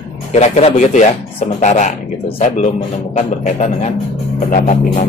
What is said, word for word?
Kira-kira begitu ya sementara gitu. Saya belum menemukan berkaitan dengan pendapat Imam